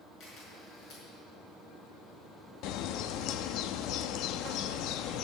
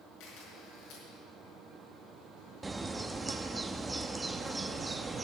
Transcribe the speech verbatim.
(no speech)